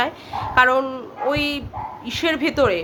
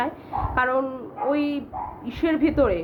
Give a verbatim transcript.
কারণ ওই ইসের ভেতরে